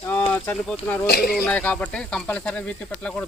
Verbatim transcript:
చనిపోతున్న రోజులు ఉన్నాయి కాబట్టి కంపల్సరీ వీటి పట్ల కూడా